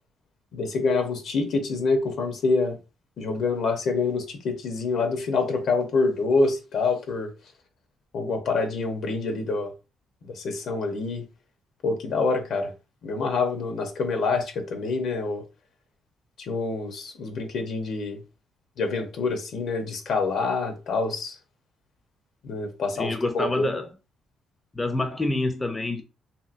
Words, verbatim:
Daí você ganhava os tickets, né? Conforme você ia jogando lá, você ia ganhando uns ticketzinhos lá, do final trocava por doce e tal, por alguma paradinha, um brinde ali do, da sessão ali. Pô, que da hora, cara. Me amarrava no- nas camas elásticas também, né? O- tinha uns, uns brinquedinhos de, de aventura, assim, né? De escalar e tal, né? Passar Sim, uns eu gostava tobogã. da- das maquininhas também,